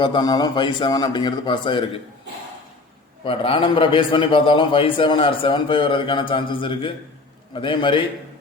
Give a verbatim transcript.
பார்த்தோம்னாலும் five seven அப்படிங்கிறது pass ஆகிருக்கு. இப்போ ட்ரா நம்பரை பேஸ் பண்ணி பார்த்தாலும் five seven R seven five வர்றதுக்கான சான்சஸ் இருக்குது. அதே மாதிரி